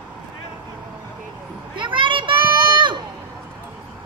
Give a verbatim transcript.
Get ready, Boo!